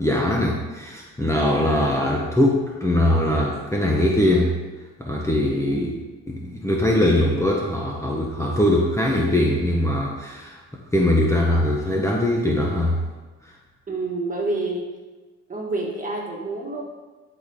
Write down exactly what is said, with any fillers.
giả này, nào là thuốc, nào là cái này cái kia, à, thì tôi thấy lợi nhuận của họ, họ, họ thu được khá nhiều tiền, nhưng mà khi mà điều tra ra thì thấy đáng cái chuyện đó hơn. Ừ, bởi vì công việc thì ai cũng muốn lúc